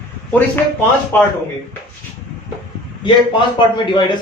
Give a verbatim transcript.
और इसमें पांच पार्ट होंगे, ये पांच पार्ट में डिवाइड है।